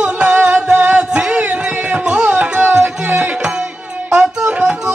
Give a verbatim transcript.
ولادتي